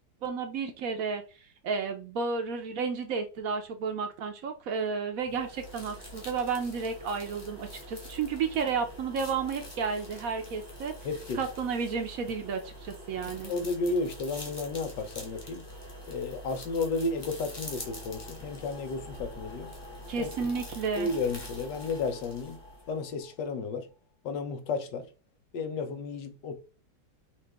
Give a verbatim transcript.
Bana bir kere e, bağır, rencide etti daha çok bağırmaktan çok e, ve gerçekten haksızdı ve ben direkt ayrıldım açıkçası. Çünkü bir kere yaptığımı devamı hep geldi herkeste. Hep katlanabileceğim bir şey değildi açıkçası yani. Orada görüyor işte ben bundan ne yaparsam yapayım. E, aslında orada bir ego tatmini de söz konusu. Hem kendi egosunu tatmin ediyor. Kesinlikle. Ben, ben ne dersem diyeyim. Bana ses çıkaramıyorlar. Bana muhtaçlar. Benim lafımı yiyip o